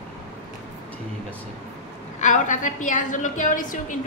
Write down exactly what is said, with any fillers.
ঠিক আছে আৰু তাতে পিয়াজ জলকীয়াও দিছো কিন্তু